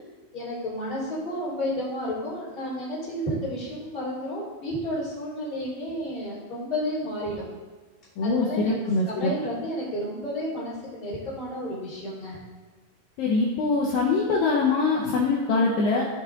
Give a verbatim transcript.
எனக்கு மனசுக்கும் ரொம்ப இதமா இருக்கும். நான் நெனச்சுக்கிட்டு இருந்த விஷயமும் மறந்துரும். வீட்டோட சூழ்நிலையுமே ரொம்பவே மாறிடும். ஓ! அதனால எனக்கு சிறப்புங்க, சமையல் சிறப்பு. வந்து எனக்கு ரொம்பவே மனசுக்கு நெருக்கமான ஒரு விஷயங்க. சரி, இப்போ சமீப காலமா சமீப காலத்துல